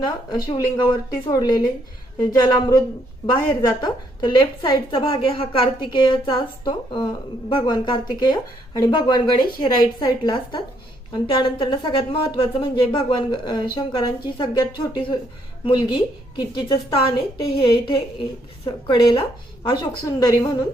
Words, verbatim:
शिवलिंगावरती सोडलेले जलामृत बाहेर जातं. तर लेफ्ट साइडचा भाग आहे हा कार्तिकेयचा असतो, भगवान कार्तिकेय, आणि भगवान गणेश हे राईट साइडला असतात. आणि त्यानंतर सगळ्यात महत्वाचं म्हणजे भगवान शंकरांची सगळ्यात छोटी मुलगी की तिचं स्थान आहे ते हे इथे कडेला अशोक सुंदरी म्हणून